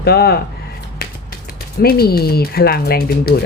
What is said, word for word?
ก็ไม่มีพลังแรงดึงดูด